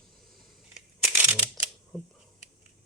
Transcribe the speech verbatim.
От.